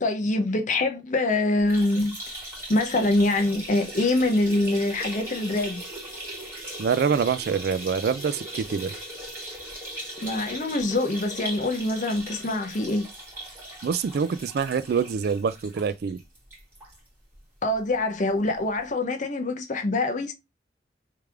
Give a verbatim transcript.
طيب بتحب آم، مثلا يعني آه، ايه من ال- من الحاجات الراب؟ لا الراب انا بعشق الراب، الراب ده سكتي ده. مع انه مش ذوقي، بس يعني قولي مثلا تسمع فيه ايه. بص انت ممكن تسمعي حاجات لويجز زي البخت وكده اكيد. اه دي عارفاها، ولا وعارفه اغنيه تانية الويكس بحبها قوي،